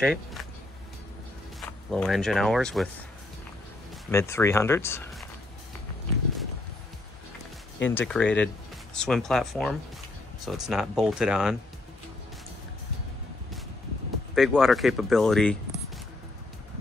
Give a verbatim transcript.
shape. Low engine hours with mid three hundreds. Integrated swim platform, so it's not bolted on. Big water capability,